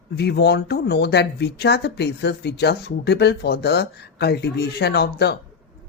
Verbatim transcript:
We want to know that which are the places which are suitable for the cultivation of the